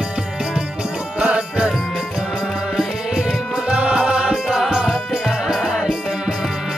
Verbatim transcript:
मुक़द्दर